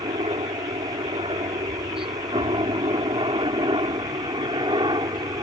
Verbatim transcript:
(no speech)